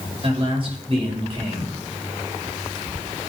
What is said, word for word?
At last the end came.